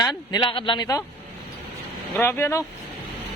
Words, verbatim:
Nilakad lang ito? Grabe ano?